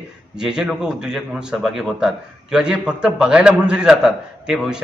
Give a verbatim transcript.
जे जे लोक उद्योजक म्हणून सहभागी होतात किंवा जे फक्त बघायला म्हणून जरी जातात ते भविष्यात